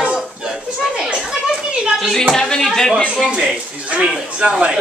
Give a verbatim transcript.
Does he have any dead people? I mean, it's not like...